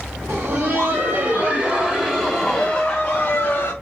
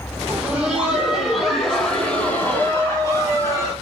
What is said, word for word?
(no speech)